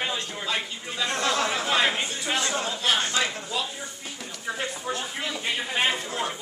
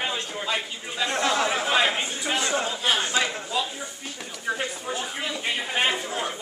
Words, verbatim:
Mike, you feel that? Mike, walk your feet, your hips towards your feet, and get your back more.